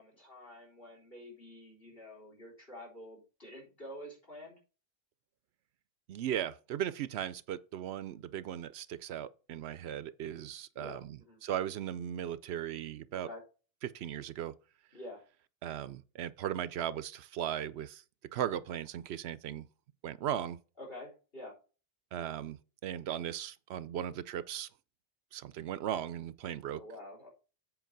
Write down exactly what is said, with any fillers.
a time when maybe, you know, your travel didn't go as planned? Yeah, there've been a few times, but the one the big one that sticks out in my head is, Yeah. um Mhm. so I was in the military about Okay. fifteen years ago, Yeah. um, and part of my job was to fly with the cargo planes in case anything went wrong, Okay. Yeah. um, and on this on one of the trips, something went wrong and the plane Oh, broke. wow.